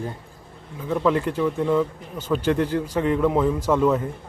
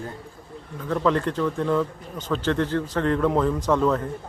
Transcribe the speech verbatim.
नगरपालिकेच्या वतीनं स्वच्छतेची सगळीकडे मोहीम चालू आहे.